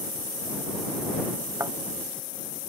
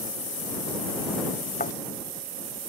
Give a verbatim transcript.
(no speech)